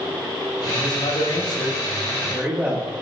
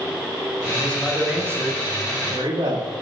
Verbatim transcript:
That is not an answer. Very well.